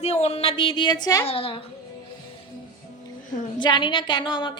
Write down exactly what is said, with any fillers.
দিয়ে ওড়না দিয়ে দিয়েছে, জানি না কেন আমাকে